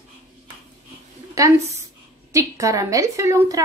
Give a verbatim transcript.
ganz dick Karamellfüllung drauf.